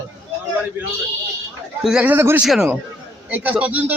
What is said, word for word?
তুই একসাথে ঘুরিস কেন? এই কাজ কতদিন